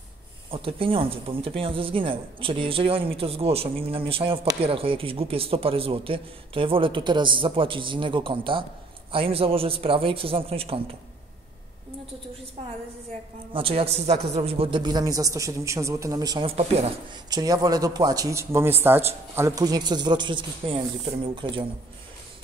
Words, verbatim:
o te pieniądze, bo mi te pieniądze zginęły. Czyli jeżeli oni mi to zgłoszą i mi namieszają w papierach o jakieś głupie sto parę złotych, to ja wolę to teraz zapłacić z innego konta, a im założę sprawę i chcę zamknąć konto. No to to już jest Pana decyzja, jak Pan... Znaczy jak chcę tak zrobić, bo debile mi za sto siedemdziesiąt złotych namieszają w papierach. Czyli ja wolę dopłacić, bo mnie stać, ale później chcę zwrot wszystkich pieniędzy, które mi ukradziono.